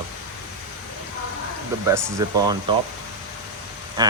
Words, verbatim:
the best zipper on top.